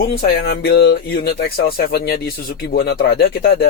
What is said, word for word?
saya ngambil unit X L tujuh nya di Suzuki Buana Trada, kita ada